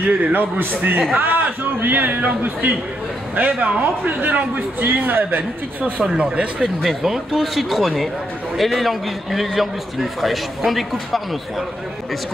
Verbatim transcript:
Les langoustines. Ah, j'ai oublié les langoustines. Eh ben, en plus des langoustines, eh ben, une petite sauce hollandaise faite maison, tout citronné. Et les, langu les langoustines fraîches qu'on découpe par nos soins.